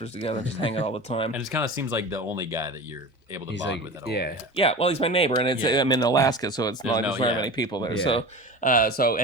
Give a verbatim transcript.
together, just hang out all the time. And it kind of seems like the only guy that you're able to he's bond like, with at all. Yeah. yeah, well, he's my neighbor, and it's yeah. I'm in Alaska, so it's There's not like no, there's very yeah. many people there. Yeah. So, uh, so.